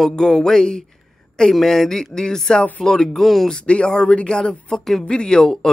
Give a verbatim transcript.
go away. Hey man, these, these South Florida goons, they already got a fucking video of